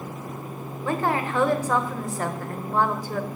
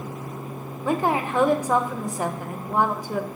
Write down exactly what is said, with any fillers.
Blinkiron hove himself from the sofa and waddled to a